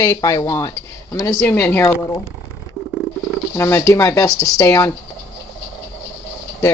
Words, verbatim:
shape I want. I'm going to zoom in here a little, and I'm going to do my best to stay on